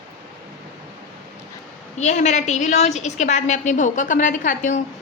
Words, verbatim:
ये है मेरा टीवी लॉन्च। इसके बाद मैं अपनी बहू का कमरा दिखाती हूँ।